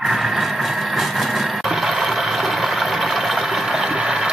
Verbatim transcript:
(no speech)